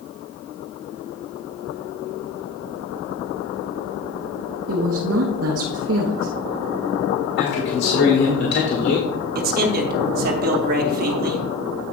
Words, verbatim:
It was not thus with Felix. After considering him attentively, "It's ended," said Bill Gregg faintly.